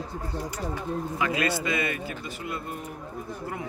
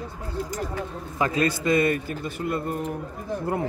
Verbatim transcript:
Θα κλείσετε, κύριε Τασούλα, το δρόμο.